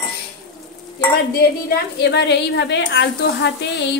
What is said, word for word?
এবার দিয়ে দিলাম। এবার এইভাবে আলতো হাতে এই